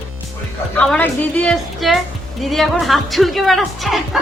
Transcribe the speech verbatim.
আমার এক দিদি এসছে, দিদি এখন হাত চুলকে বেড়াচ্ছে।